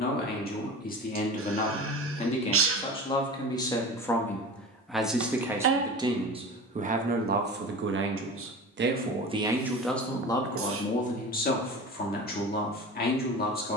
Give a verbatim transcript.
No angel is the end of another, and again, such love can be severed from him, as is the case with the demons, who have no love for the good angels. Therefore, the angel does not love God more than himself from natural love. Angel loves God